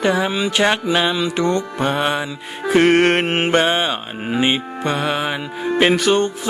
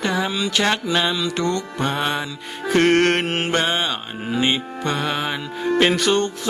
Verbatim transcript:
ทำชักนำทุกผ่านคืนบ้านนิพพานเป็นสุข